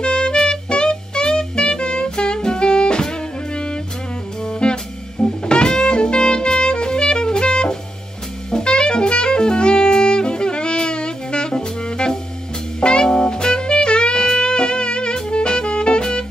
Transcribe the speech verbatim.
(no speech)